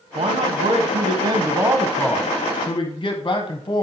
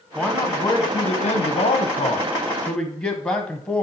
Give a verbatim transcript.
Why not break through the edge of all the cars so we can get back and forth?